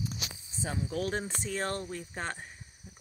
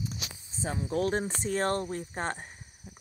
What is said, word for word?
some golden seal. We've got